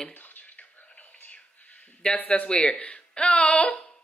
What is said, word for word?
That's that's weird. Oh.